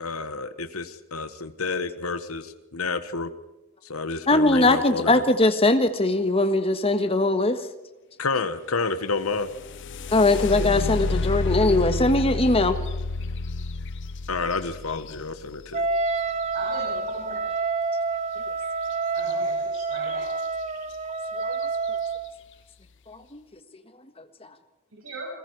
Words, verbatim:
uh, if it's uh, synthetic versus natural. So I've just I been mean, reading I up can on I that. could just send it to you. You want me to just send you the whole list? Con, con, if you don't mind. All right, because I gotta send it to Jordan anyway. Send me your email. All right, I just followed you. I'll send it to you.